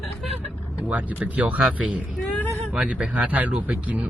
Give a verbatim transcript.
ว่าจะไปเที่ยวคาเฟ่ว่าจะไปหาถ่ายรูปไปกิน